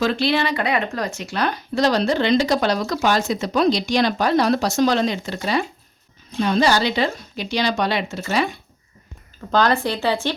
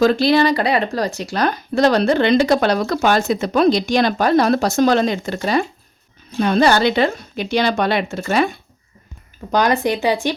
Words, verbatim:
ஒரு க்ளீனான கடாய் அடுப்பில் வச்சுக்கலாம். இதில் வந்து ரெண்டு கப் அளவுக்கு பால் சேர்த்துப்போம். கெட்டியான பால் நான் வந்து பசும்பால் வந்து எடுத்துருக்கிறேன். நான் வந்து அரை லிட்டர் கெட்டியான பாலாக எடுத்துருக்கிறேன். இப்போ பாலை சேர்த்தாச்சு.